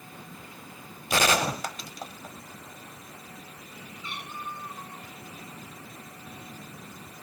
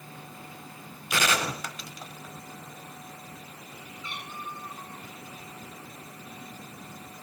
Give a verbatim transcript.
(no speech)